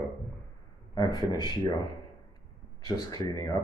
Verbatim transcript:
and finish here, just cleaning up.